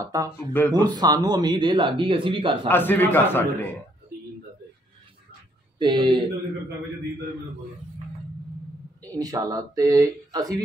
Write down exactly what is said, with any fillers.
ਹੁਣ ਸਾਨੂੰ ਉਮੀਦ ਇਹ ਲੱਗ ਗਈ ਅਸੀਂ ਵੀ ਕਰ ਸਕਦੇ ਅਸੀਂ ਵੀ ਕਰ ਸਕਦੇ ਹਾਂ ਤੇ ਇਨਸ਼ਾਅੱਲਾ ਤੇ ਅਸੀਂ